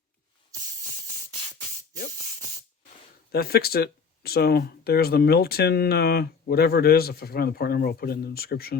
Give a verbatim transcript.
Yep. That fixed it. So there's the Milton, uh, whatever it is. If I find the part number, I'll put it in the description.